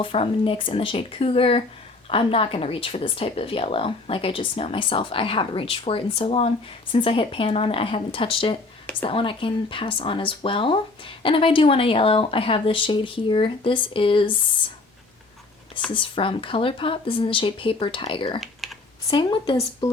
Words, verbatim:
from NYX in the shade Cougar. I'm not going to reach for this type of yellow. Like, I just know myself. I haven't reached for it in so long. Since I hit pan on it, I haven't touched it. So that one I can pass on as well. And if I do want a yellow, I have this shade here. This is, this is from ColourPop. This is in the shade Paper Tiger. Same with this blue.